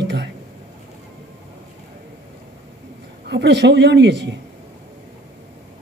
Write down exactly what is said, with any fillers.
થાય. આપણે સૌ જાણીએ છીએ